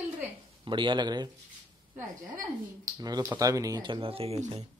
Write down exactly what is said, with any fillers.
बढ़िया लग रहे राजा रानी। मेरे को तो पता भी नहीं चल रहा था कैसे।